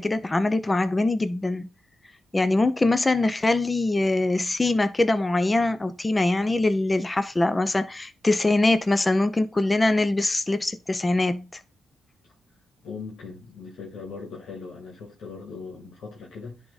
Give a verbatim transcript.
كده اتعملت وعجباني جدا. يعني ممكن مثلا نخلي آه، سيمة كده معينة أو تيمة يعني لل- للحفلة مثلا. تسعينات مثلا، ممكن كلنا نلبس لبس التسعينات. ممكن، دي فكرة برضو حلوة. أنا شفت برضو من فترة كده